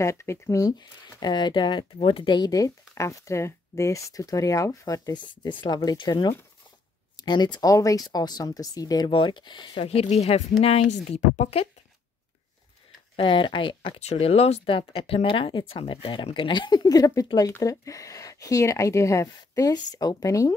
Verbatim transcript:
shared with me uh, that what they did after this tutorial for this this lovely journal. And it's always awesome to see their work. So here we have nice deep pocket where I actually lost that ephemera. It's somewhere there. I'm gonna grab it later. Here I do have this opening